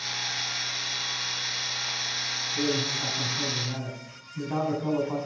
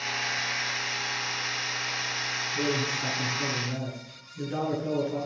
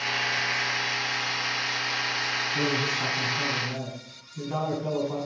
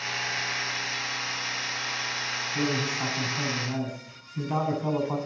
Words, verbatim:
Deus está contando nada. Cuidado pela